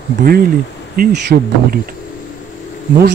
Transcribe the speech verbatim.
были и еще будут. Можно